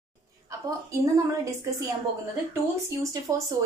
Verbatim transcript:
അപ്പോൾ ഇന്ന് നമ്മൾ ഡിസ്കസ് ചെയ്യാൻ പോകുന്നത് ടൂൾസ് യൂസ്ഡ് ഫോർ സോയിൽ